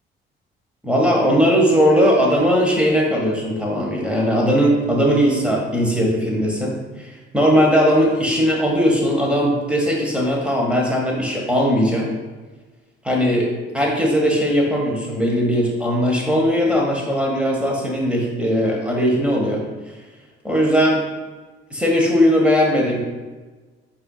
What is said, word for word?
Valla onların zorluğu adamın şeyine kalıyorsun tamamıyla. Yani adamın adamın insa, inisiyatifindesin. Normalde adamın işini alıyorsun. Adam dese ki sana tamam ben senden işi almayacağım. Hani herkese de şey yapamıyorsun. Belli bir anlaşma oluyor ya da anlaşmalar biraz daha senin de e, aleyhine oluyor. O yüzden senin şu huyunu beğenmedim.